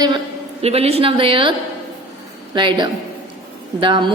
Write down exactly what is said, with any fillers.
Revolution of the earth? Write down. The